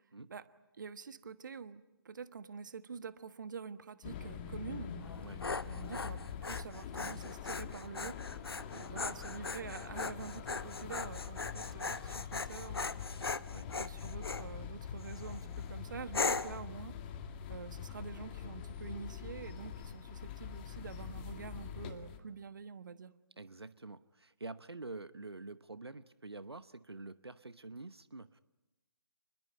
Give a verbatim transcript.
Mmh. Bah, il y a aussi ce côté où peut-être quand on essaie tous d'approfondir une pratique, heu, commune, Ouais. on se dit qu'on va plus avoir tendance à se tirer par le haut, heu, voilà, à se livrer à à la vindicte populaire, heu, dans des posts, heu, sur Twitter ou ou sur d'autres, heu, d'autres réseaux un petit peu comme ça. Je me dis que là, au moins, heu, ce sera des gens qui sont un petit peu initiés et donc qui sont susceptibles aussi d'avoir un regard un peu, heu, plus bienveillant, on va dire. Exactement et après le le le problème qu'il peut y avoir, c'est que le perfectionnisme